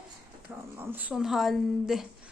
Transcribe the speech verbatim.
Tamam, son halinde